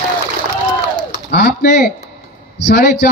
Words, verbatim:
आपने साढ़े चार